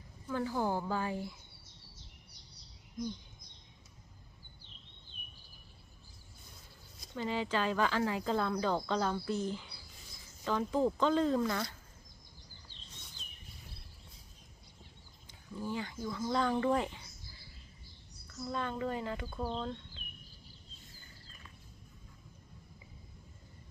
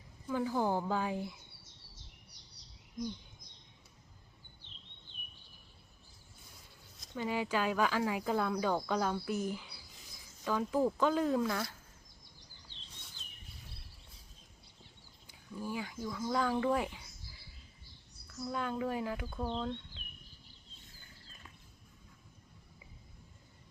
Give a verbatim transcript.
มันห่อใบนี่ไม่แน่ใจว่าอันไหนกะหล่ำดอกกะหล่ำปีตอนปลูกก็ลืมนะเนี่ยอยู่ข้างล่างด้วยข้างล่างด้วยนะทุกคน